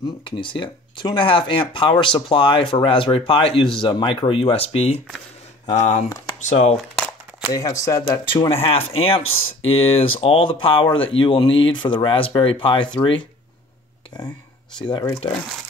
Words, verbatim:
Can you see it? Two and a half amp power supply for Raspberry Pi. It uses a micro U S B. Um, so they have said that two and a half amps is all the power that you will need for the Raspberry Pi three. Okay, see that right there?